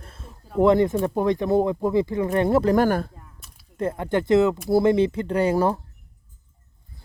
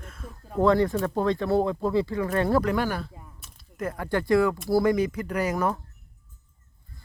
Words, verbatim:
โอ้อันนี้สำหรับปูใบจมูกปูมีพิษแรงเงือบเลยแม่นะแต่อาจจะเจองูไม่มีพิษแรงเนาะ